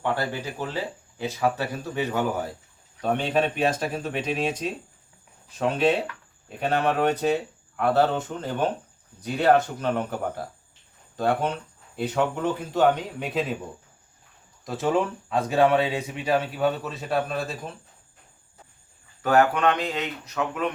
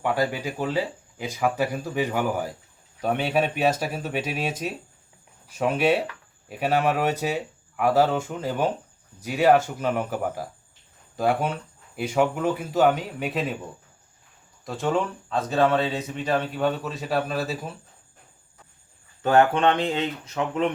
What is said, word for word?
পাটায় বেটে করলে এর স্বাদটা কিন্তু বেশ ভালো হয়। তো আমি এখানে পেঁয়াজটা কিন্তু বেটে নিয়েছি, সঙ্গে এখানে আমার রয়েছে আদা রসুন এবং জিরে আর শুকনো লঙ্কা বাটা। তো এখন এই সবগুলো কিন্তু আমি মেখে নেব। তো চলুন আজকের আমার এই রেসিপিটা আমি কিভাবে করি সেটা আপনারা দেখুন। তো এখন আমি এই সবগুলো